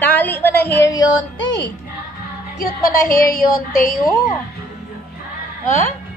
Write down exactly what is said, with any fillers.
Tali man ang hair yun, te. Cute man ang hair yun, te, oh. Ha?